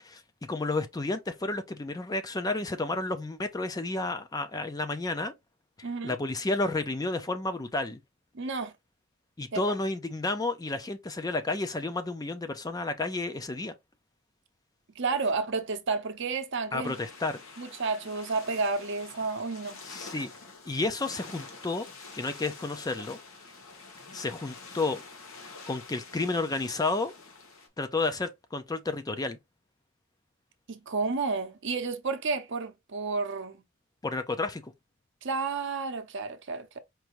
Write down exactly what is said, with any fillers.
Y como los estudiantes fueron los que primero reaccionaron y se tomaron los metros ese día a, a, en la mañana, uh-huh. la policía los reprimió de forma brutal. No. Y Qué todos bueno. nos indignamos y la gente salió a la calle, salió más de un millón de personas a la calle ese día. Claro, a protestar, porque estaban A protestar. muchachos a pegarles a... Uy, no. Sí. Y eso se juntó, que no hay que desconocerlo, se juntó con que el crimen organizado trató de hacer control territorial ¿Y cómo? ¿Y ellos por qué? Por, por... por narcotráfico. Claro, claro, claro, claro.